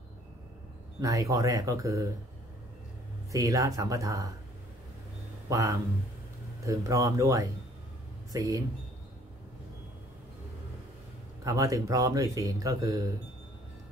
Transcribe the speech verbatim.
ในข้อแรกก็คือศีลสัมปทาความถึงพร้อมด้วยศีลคำว่าถึงพร้อมด้วยศีลก็คือ